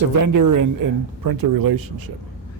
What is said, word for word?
the vendor and, and printer relationship.